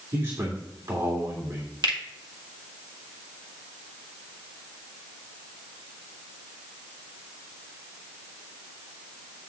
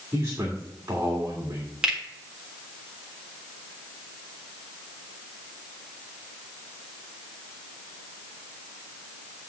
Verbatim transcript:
He's been following me.